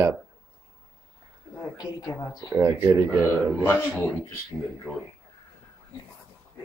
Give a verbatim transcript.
Up. Uh, Kerry Kavat. Uh, Kerry Kavat. Uh, much more interesting than drawing.